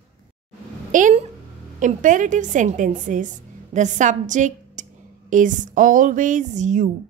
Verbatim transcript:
In imperative sentences, the subject is always you.